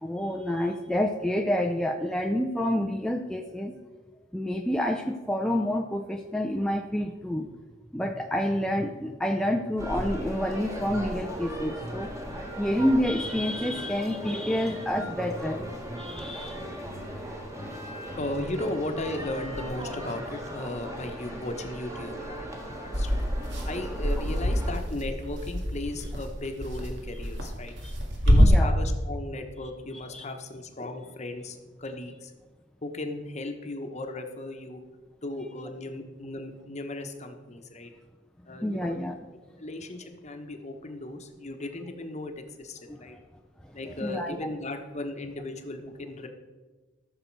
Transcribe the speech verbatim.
Oh, nice. That's great idea. Learning from real cases. Maybe I should follow more professional in my field too. But I learned I learned through on, only from real cases. So hearing their experiences can prepare us better. Uh, you know what I learned the most about it uh, by you watching YouTube stuff. I uh, realized that networking plays a big role in careers, right? You must have a Yeah. strong network, you must have some strong friends, colleagues who can help you or refer you to uh, num- num- numerous companies, right? Uh, you Yeah, know, yeah. relationship can be open doors you didn't even know it existed, right? Like uh, Yeah, even yeah. that one individual who can